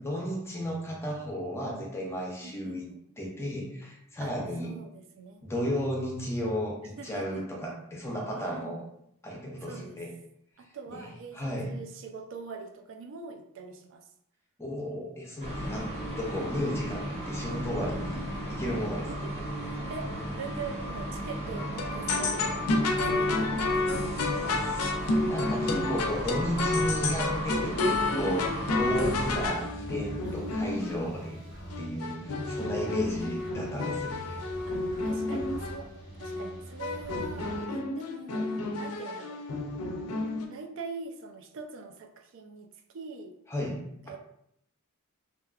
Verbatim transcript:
土日の片方は絶対毎週行ってて、さらにそうですね。土曜、日曜行っちゃうとかって、そんなパターンもあるってことでそうすよね。です。あとは平はい。日仕事終わりとかにも行ったりします。おー、え、その、なんとこう、ミュージカルって仕事終わりに行けるものなんですか？え、あれでもうチケット持ってすぐ行けると思います。なんか結構こう土日にやってて結構大きなイベントうん会場でっていう、そんなイメージだったんですよ。あ、確かに、そう、確かに、それは、でも、なんて言うんだろう。大体、その一つの作品につき、はい。え、